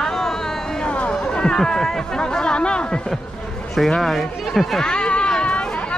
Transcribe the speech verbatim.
Hi. Say hi. Hi.